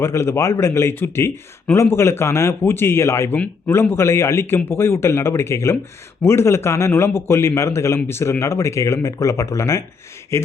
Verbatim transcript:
அவர்களது வாழ்விடங்களை சுற்றி நுளம்புகளுக்கான பூச்சியியல் ஆய்வும் நுளம்புகளை அழிக்கும் புகையூட்டல் நடவடிக்கைகளும் வீடுகளுக்கான நுளம்பு கொல்லி மருந்துகளும் விசிறும் நடவடிக்கைகளும் மேற்கொள்ளப்பட்டுள்ளன.